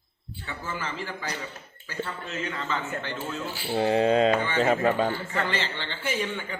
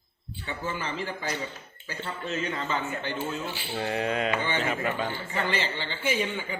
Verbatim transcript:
ครับรอบหน้ามีแต่ไปแบบไปทับเอออยู่หน้าบ้านไปดูอยู่เออไปทับหน้าบ้านครั้งแรกแล้วก็แค่เห็นก็